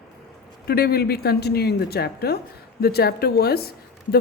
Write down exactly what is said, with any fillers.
Today we'll be continuing the chapter. The chapter was the